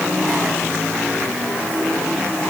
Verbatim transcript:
(no speech)